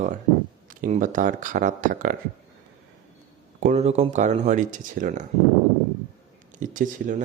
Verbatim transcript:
কিংবা তার খারাপ থাকার কোনো রকম কারণ হওয়ার ইচ্ছে ছিল না ইচ্ছে ছিল না